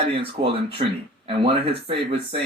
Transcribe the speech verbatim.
Canadians call him Trini. And one of his favorite sayings